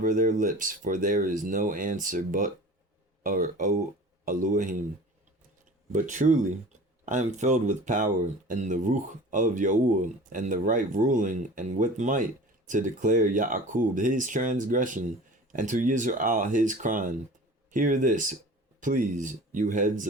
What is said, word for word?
their lips, for there is no answer but, or O Elohim. But truly, I am filled with power, and the Ruch of Yahuwah, and the right ruling, and with might, to declare Yaakov his transgression, and to Yisrael his crime. Hear this, please, you heads